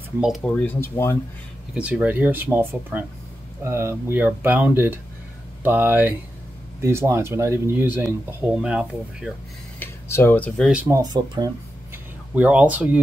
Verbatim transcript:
for multiple reasons. One, you can see right here, small footprint. Uh, we are bounded by these lines. We're not even using the whole map over here. So it's a very small footprint. We are also using